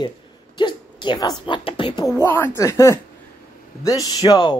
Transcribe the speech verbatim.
Just give us what the people want. This show